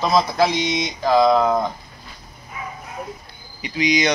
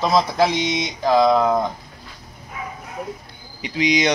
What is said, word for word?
automatically uh, it will